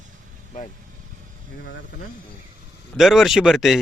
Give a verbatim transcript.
दरवर्षी भरते.